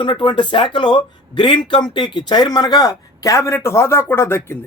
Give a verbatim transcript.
ఉన్నటువంటి శాఖలో గ్రీన్ కమిటీకి చైర్మన్గా క్యాబినెట్ హోదా కూడా దక్కింది.